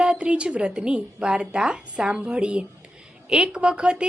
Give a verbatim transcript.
ત્રીજ વ્રતની વાર્તા સાંભળીએ। એક વખતે